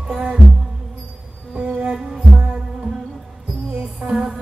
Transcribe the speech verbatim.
กันเหมือนฝันที่สับ